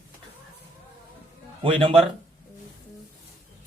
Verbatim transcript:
कोई नंबर